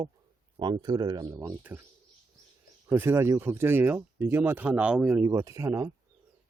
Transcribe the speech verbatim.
왕트라 합니다. 왕트. 그래서 제가 지금 걱정해요. 이게만 다 나오면 이거 어떻게 하나?